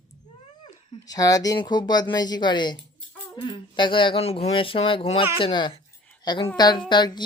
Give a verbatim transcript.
সারাদিন খুব বদমাইশি করে। দেখো এখন ঘুমের সময় ঘুমাচ্ছে না, এখন তার তার কি